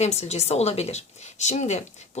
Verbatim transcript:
temsilcisi olabilir. Şimdi